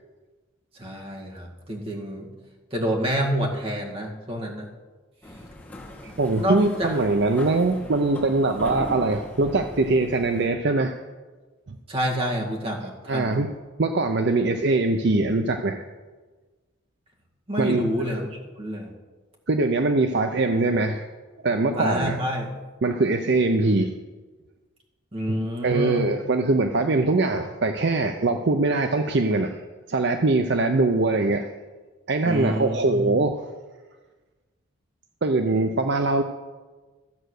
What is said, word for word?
ใช่ครับ จริง ๆ จะโดนแม่หวดแทนนะช่วงนั้นน่ะ ผมนอกที่จาก สมัยนั้นแม่งมันเป็นแบบว่าอะไรรู้จัก จี ที เอ San Andreas ใช่ไหมใช่ ๆ ครับ รู้จักครับทัอ่าน เมื่อก่อนมันจะมี เอส เอ เอ็ม ที อะรู้จักไหมไมมั่นรู้เลยครับไม่คุ้นเลย คือเดี๋ยวนี้มันมี ไฟว์ เอ็ม ใช่ไหมแต่เมื่ออาก่อนอะใช่มันคือ เอส เอ เอ็ม ที อืเออมมันคือเหมือน ไฟว์ เอ็ม ทุกอย่าง แต่แค่เราพูดไม่ได้ต้องพิมพ์กันอะ slash me slash do อะไรเงี้ยไอ้นั่นอืน่ะโอ้โหมตื่นประมาณเรา